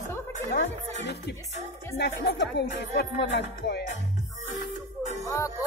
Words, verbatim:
Не втік. На кнопку получить, от вона двоє.